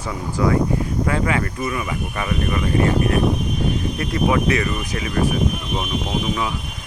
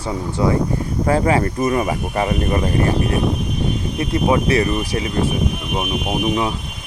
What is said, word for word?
हुन्छ है प्राय प्राय हामी टुरमा भएको कारणले गर्दाखेरि हामीले त्यति बर्थडेहरू सेलिब्रेसनहरू गर्नु पाउँदैनौँ